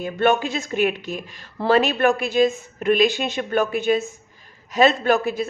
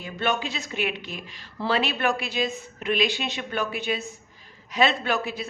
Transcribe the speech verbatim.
blockages create किए, money blockages, relationship blockages, health blockages,